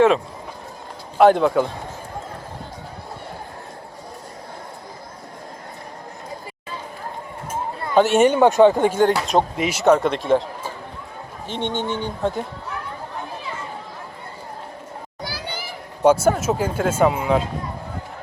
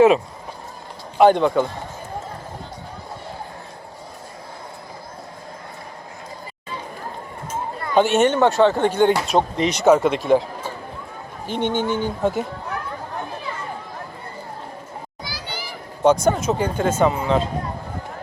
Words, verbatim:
Diyorum. Haydi bakalım. Hadi inelim bak şu arkadakilere git. Çok değişik arkadakiler. İn in in in in hadi. Baksana çok enteresan bunlar.